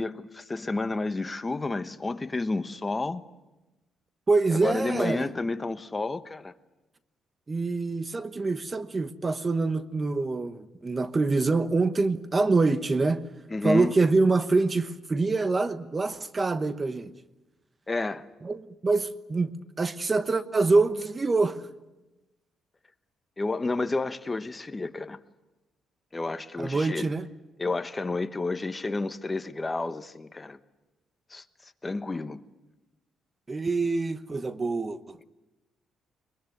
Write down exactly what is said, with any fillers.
Ia ser semana mais de chuva, mas ontem fez um sol. Pois agora é. de manhã também tá um sol, cara. E sabe o que me, sabe o que passou no, no- na previsão ontem à noite, né? Falou que Uhum. ia vir uma frente fria la- lascada aí pra gente. É, Mas hum, acho que se atrasou, desviou. eu, não, mas eu acho que hoje esfria, cara. Eu acho que À hoje noite, chega. né? Eu acho que à noite hoje aí chega nos treze graus, assim, cara. S- Tranquilo. E coisa boa.